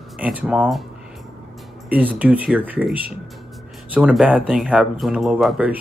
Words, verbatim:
and tomorrow is due to your creation. So when a bad thing happens, when a low vibration